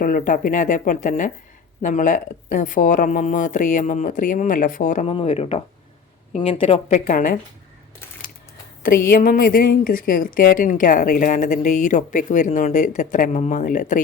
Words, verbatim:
കിട്ടുള്ളൂ കേട്ടോ. പിന്നെ അതേപോലെ തന്നെ നമ്മൾ four M M three M M three M M അല്ല ഫോർ എം എം വരും കേട്ടോ. ഇങ്ങനത്തെ ഒരു ഒപ്പയ്ക്കാണ്. ത്രീ എം എം ഇതിന് എനിക്ക് കൃത്യമായിട്ട് എനിക്ക് അറിയില്ല, കാരണം ഇതിൻ്റെ ഈ ഒരു ഒപ്പയ്ക്ക് വരുന്നതുകൊണ്ട് ഇത് എത്ര എം എം ആണെന്നുള്ളത്. ത്രീ